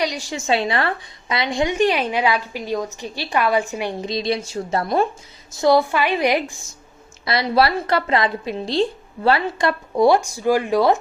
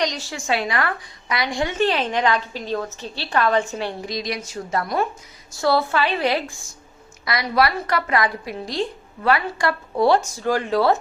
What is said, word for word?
Delicious అయిన and healthy అయిన రాగి పిండి ఓట్స్ కి కావాల్సిన ఇంగ్రీడియంట్స్ చూద్దాము. So five eggs and one cup రాగి పిండి, one cup oats, rolled oats,